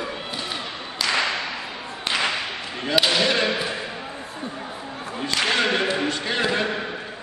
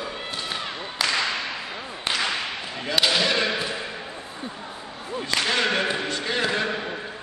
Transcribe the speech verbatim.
You gotta hit it. You scared it. You scared it.